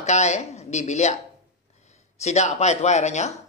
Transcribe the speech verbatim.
pakai di bilik. Sida apa itu airnya?